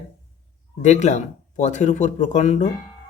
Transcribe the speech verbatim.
দেখলাম পথের উপর প্রকাণ্ড